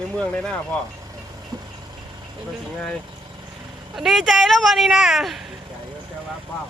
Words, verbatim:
ในเมืองในหน้าพ่อเป็นยังไงดีใจแล้ววันนี้นะดีใจแต่ว่าเปล่า